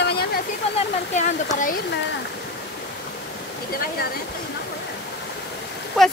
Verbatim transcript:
Mañana así poner marqueando para irme. ¿Y te vas a ir adentro y no fuera? Pues